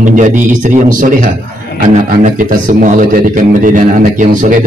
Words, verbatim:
menjadi istri yang solehah. Anak-anak kita semua Allah jadikan menjadi anak-anak yang soleh.